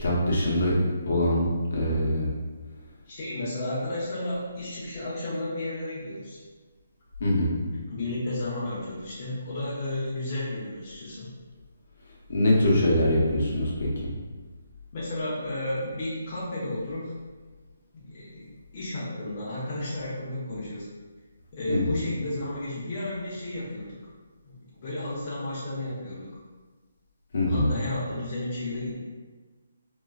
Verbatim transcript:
kağıt dışında olan e, Şey mesela arkadaşlarla iş çıkışı akşamları bir yerlere gidiyoruz. hı hı. Birlikte zaman harcıyoruz işte. O da e, güzel geliyor açıkçası. Ne tür şeyler yapıyorsunuz peki? Mesela e, bir kafede oturup e, iş hakkında, arkadaşlar hakkında konuşuyoruz. Hı E, bu hı. şekilde zaman geçiyor. Bir ara bir de şey yapıyorduk. Böyle halı saha maçlarını yapıyorduk. Hı hı. Hatta her hafta düzenli bir şekilde